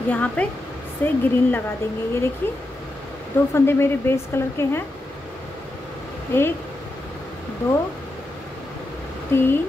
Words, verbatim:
यहाँ पे से ग्रीन लगा देंगे। ये देखिए दो फंदे मेरे बेस कलर के हैं, एक दो तीन